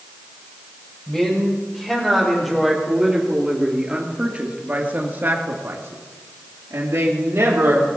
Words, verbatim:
Men cannot enjoy political liberty unpurchased by some sacrifices, and they never